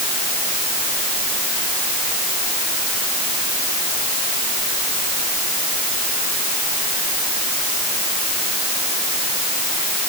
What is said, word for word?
(no speech)